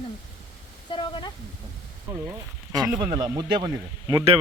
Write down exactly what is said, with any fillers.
Sir ಹೋಗೋಣ. ಚಿಲ್ಲು ಬಂದಲ್ಲ, ಮುದ್ದೆ ಬಂದಿದೆ. ಮುದ್ದೆ